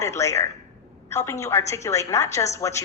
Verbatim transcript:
added layer, helping you articulate not just what you